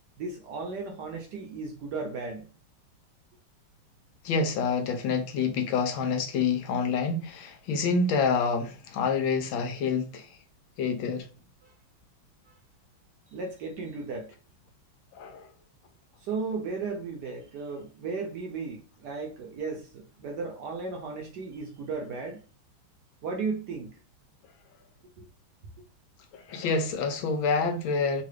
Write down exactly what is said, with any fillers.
This online honesty is good or bad? Yes, uh, definitely, because honestly, online isn't uh, always a health either. Let's get into that. So where are we back? Uh, where we be? Like yes, whether online honesty is good or bad? What do you think? Yes, uh, so where were